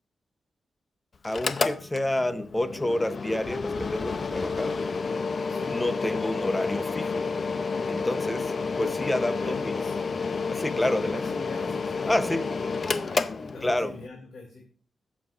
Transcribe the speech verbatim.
Aunque sean ocho horas diarias las que tengo que trabajar, no tengo un horario fijo. Entonces, pues sí adapto mis sí, claro, adelante. Ah, sí, claro.